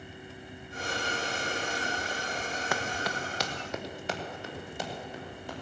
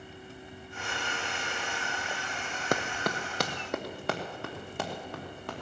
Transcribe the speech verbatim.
(no speech)